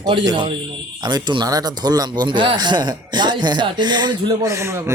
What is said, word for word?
Original original. আমি একটু নাড়াটা ধরলাম বন্ধু, ঝুলে পড়ো কোনো ব্যাপার।